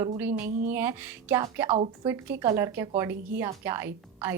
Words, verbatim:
ज़रूरी नहीं है कि आपके आउटफिट के कलर के अकॉर्डिंग ही आपके आई आई